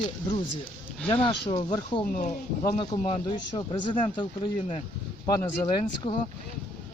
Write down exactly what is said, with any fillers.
Друзі, для нашого Верховного Головнокомандуючого, Президента України пана Зеленського